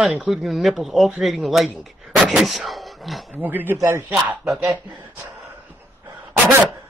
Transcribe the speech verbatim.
including the nipples alternating lighting. Okay, so we're gonna give that a shot, okay?